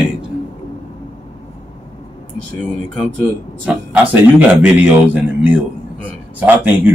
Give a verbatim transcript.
You see, when it comes to, to I, I say you got videos in the millions, right. So I think you